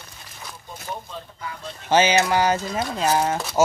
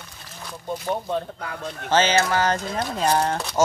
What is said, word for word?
Thôi em xin phép cả nhà